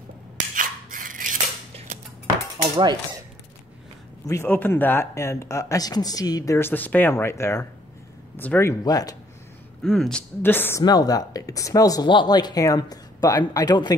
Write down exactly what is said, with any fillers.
All right, we've opened that, and uh, as you can see, there's the Spam right there. It's very wet. Mmm, this smell that, it smells a lot like ham, but I'm, I don't think